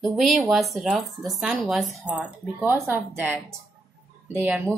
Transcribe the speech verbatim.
The way was rough, the sun was hot. Because of that, they are moving.